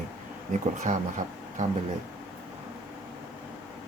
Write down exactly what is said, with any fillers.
นี่กดข้ามนะครับข้ามไปเลย